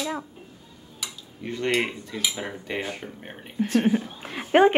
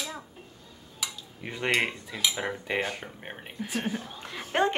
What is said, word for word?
it out. Usually it tastes better a day after it marinates. I feel like